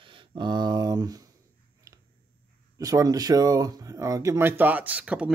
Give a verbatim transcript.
Um, just wanted to show, uh, give my thoughts, a couple